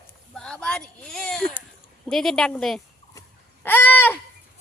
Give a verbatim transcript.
বাবা রে, দে দে ডাক দে।